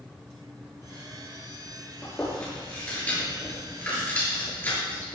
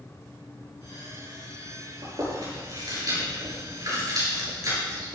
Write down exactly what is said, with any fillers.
(no speech)